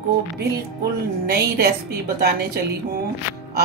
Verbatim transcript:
को बिल्कुल नई रेसिपी बताने चली हूँ।